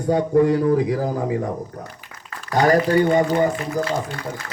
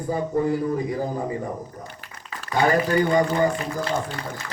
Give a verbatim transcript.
कोहिनूर हिरा नामीला होता. टाळ्या तरी वाजवा समजत असेल तर.